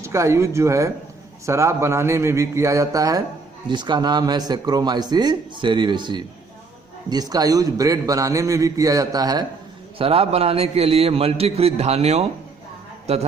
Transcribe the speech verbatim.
इसका यूज जो है शराब बनाने में भी किया जाता है, जिसका नाम है सैक्रोमाइसिस सेरेवेसी, जिसका यूज ब्रेड बनाने में भी किया जाता है। शराब बनाने के लिए मल्टीकृत धान्यों